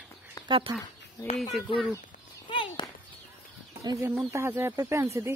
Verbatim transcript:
কাঁথা, এই যে গরু, এই যে মুনতাহা যায় পেঁপে আনছে।